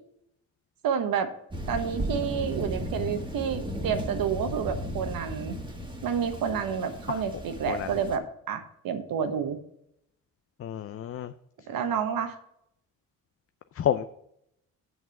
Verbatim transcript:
ส่วนแบบตอนนี้ที่อยู่ในเพลย์ลิสต์ที่เตรียมจะดูก็คือแบบโคนันมันมีโคนันแบบเข้า Netflix แล้วก็เลยแบบอ่ะเตรียมตัวดูอืมแล้วน้องล่ะผม